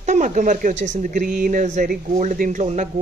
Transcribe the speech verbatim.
మగ్గం వర్క్ వచ్చేసింది green zari gold దీంట్లో ఉన్న